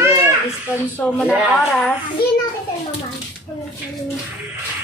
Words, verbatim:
Diskonso mo ng oras.